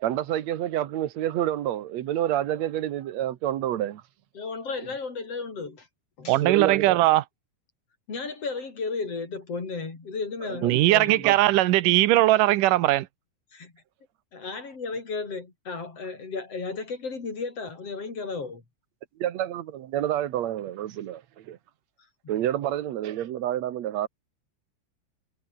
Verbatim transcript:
കണ്ട സ്ട്രൈക്കേഴ്സും ക്യാപ്റ്റൻ മിസ്റ്റേഴ്സും ഇവിടെ ഉണ്ടോ? ഇവനും രാജാക്കൊക്കെ ഒക്കെ ഉണ്ടോ ഇവിടെ? ഉണ്ടെങ്കിൽ ഇറങ്ങി കയറാ. ഞാനിപ്പോ ഇറങ്ങി കയറിയില്ലേ എന്റെ പൊന്നെ. ഇത് നീ ഇറങ്ങി കയറാനല്ല, നിന്റെ ടീമിലുള്ളവർ ഇറങ്ങി കയറാൻ പറയാൻ. ആരും ഇറങ്ങി കയറല്ലേ? രാജാക്കേക്കടി നിധിയേട്ടാ ഒന്ന് ഇറങ്ങി കയറാവോ? ഞാൻ താഴെട്ടോളാം, കുഴപ്പമില്ല. പറഞ്ഞിട്ടുണ്ട് താഴെ ഇടാൻ വേണ്ടി.